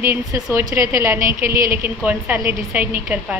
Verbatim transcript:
दिन से सोच रहे थे लाने के लिए, लेकिन कौन सा ले डिसाइड नहीं कर पा